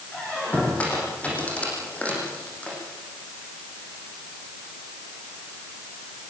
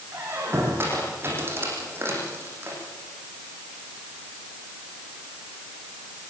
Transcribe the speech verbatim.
(no speech)